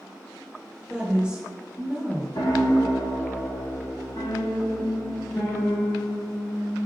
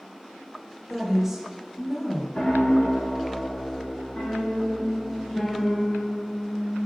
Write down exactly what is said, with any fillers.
That is, no.